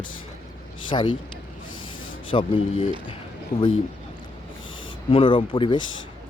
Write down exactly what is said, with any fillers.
শাড়ি সব মিলিয়ে খুবই মনোরম পরিবেশ।